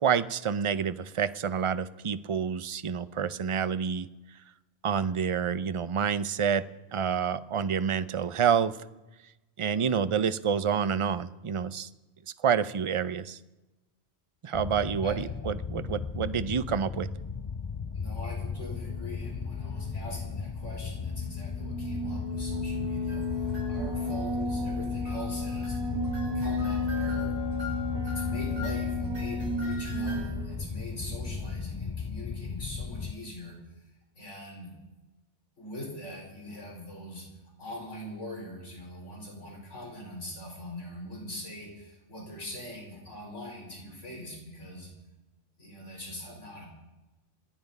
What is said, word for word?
quite some negative effects on a lot of people's, you know, personality, on their, you know, mindset, uh, on their mental health, and you know, the list goes on and on. You know, it's it's quite a few areas. How about you? What do you, I what what what what did you come up with? no, I completely agree. And when I was asking that question, that's exactly what came up with social media. Our phones, everything else has become that where it's made life and made reaching out and it's made socializing and communicating so much easier. And with that, you have those online warriors, you know, the ones that want to comment on stuff on there and wouldn't say what they're saying online to your face because, you know, that's just not